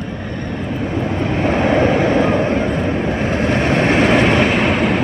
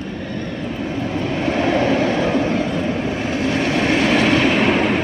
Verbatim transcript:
(no speech)